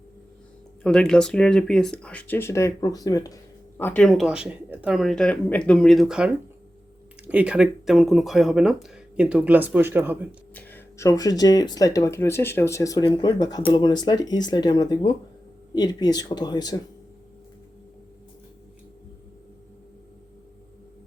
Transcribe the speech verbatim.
আমাদের glass cleaner যে PS আসছে সেটা অ্যাপ্রক্সিমেট আটের মতো আসে, তার মানে এটা একদম মৃদু ক্ষার। এই ক্ষারে তেমন কোনো ক্ষয় হবে না, কিন্তু গ্লাস পরিষ্কার হবে। সর্বশেষ যে স্লাইডটা বাকি রয়েছে সেটা হচ্ছে সোডিয়াম ক্লোরাইড বা খাদ্য লবণের স্লাইড। এই স্লাইডে আমরা দেখব এর পিএইচ কত হয়েছে।